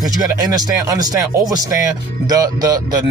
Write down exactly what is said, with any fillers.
Because you got to understand, understand, overstand the, the, the